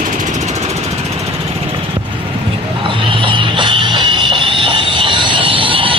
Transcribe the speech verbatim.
(no speech)